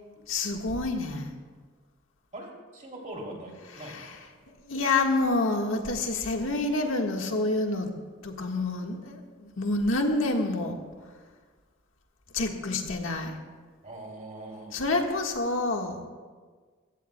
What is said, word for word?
すごいね。あれシンガポールはない？ない？いやもう私セブンイレブンのそういうのとかももう何年もチェックしてない。あ、それこそ